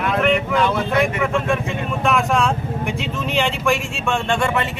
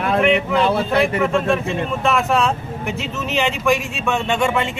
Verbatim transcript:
दुसरा एक दुसरा एक प्रथम दर्शनी मुद्दा असा की जी जुनी यादी पहिली जी नगरपालिका